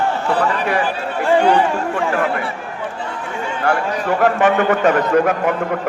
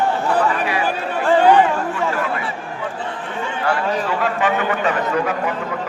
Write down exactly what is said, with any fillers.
তোমাদেরকে একটু করতে হবে, স্লোগান বন্ধ করতে হবে, স্লোগান বন্ধ করতে হবে।